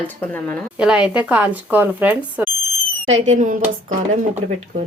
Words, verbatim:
కాల్చుకుందాం మనం. ఇలా అయితే కాల్చుకోవాలి ఫ్రెండ్స్. అయితే నూనె పోసుకోవాలి, మూకుడు పెట్టుకోవాలి.